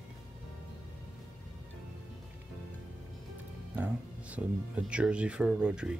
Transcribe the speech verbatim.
Now, so a jersey for Rodrigue.